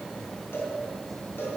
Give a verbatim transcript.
(no speech)